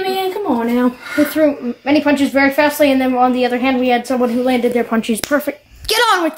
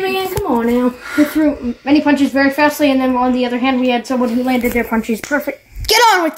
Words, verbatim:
Man, come on now. We threw many punches very fastly, and then on the other hand, we had someone who landed their punches perfect. Get on with